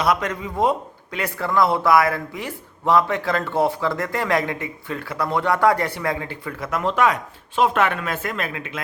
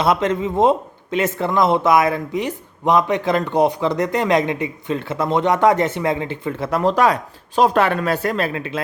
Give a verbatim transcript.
जहाँ पर भी वो प्लेस करना होता है आयरन पीस, वहाँ पे करंट को ऑफ कर देते हैं, मैग्नेटिक फील्ड खत्म हो जाता है। जैसे मैग्नेटिक फील्ड खत्म होता है, सॉफ्ट आयरन में से मैग्नेटिक